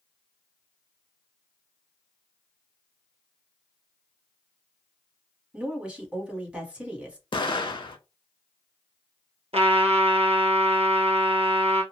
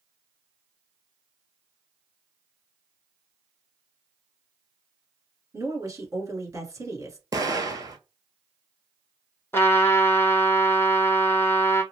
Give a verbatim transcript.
Nor was she overly fastidious.